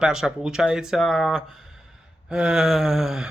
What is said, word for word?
Перша, виходить,